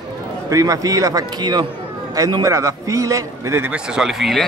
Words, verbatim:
Prima fila, Facchino, è numerato a file, vedete queste sono le file,